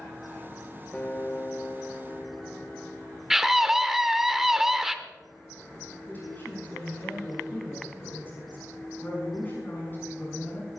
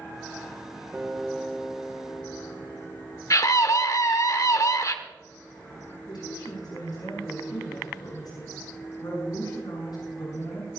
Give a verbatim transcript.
It chooses intelligence revolutionized the internet